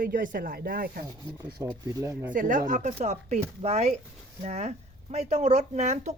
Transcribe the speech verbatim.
ย่อยสลายได้ค่ะกระสอบปิดแล้วเสร็จแล้วเอากระสอบปิดไว้นะไม่ต้องรดน้ำทุก